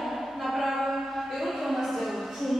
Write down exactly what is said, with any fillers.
направо, и руки у нас делают шум.